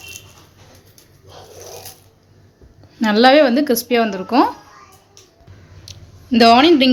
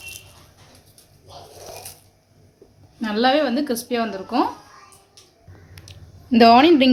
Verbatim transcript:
நல்லாவே வந்து கிறிஸ்பியாக வந்திருக்கும். இந்த ஆனியன் ரிங்